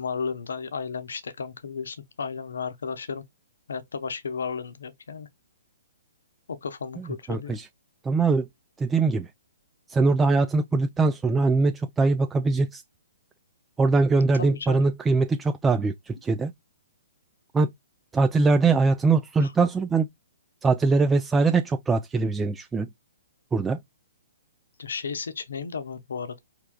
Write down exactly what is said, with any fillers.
varlığında ailem işte kanka biliyorsun. Ailem ve arkadaşlarım. Hayatta başka bir varlığım da yok yani. O kafamı Evet kurtarıyor. kankacığım. Ama dediğim gibi sen orada hayatını kurduktan sonra annene çok daha iyi bakabileceksin. Oradan gönderdiğin Tabii canım. paranın kıymeti çok daha büyük Türkiye'de. Ama tatillerde hayatını oturduktan sonra ben tatillere vesaire de çok rahat gelebileceğini düşünüyorum burada. Ya şey seçeneğim de var bu arada.